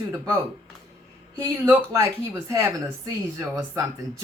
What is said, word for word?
to the boat. He looked like he was having a seizure or something.